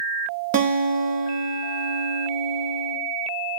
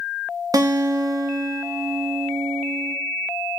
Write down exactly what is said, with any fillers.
(no speech)